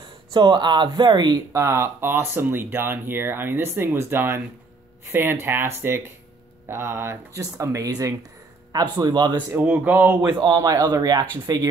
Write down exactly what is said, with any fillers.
So uh, very uh, awesomely done here. I mean, this thing was done fantastic, uh, just amazing. Absolutely love this. It will go with all my other reaction figures.